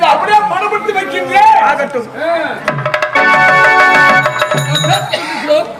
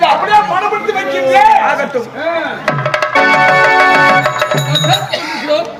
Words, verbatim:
அப்படியே மனப்படுத்தி வைக்கின்றேன். ஆகட்டும்.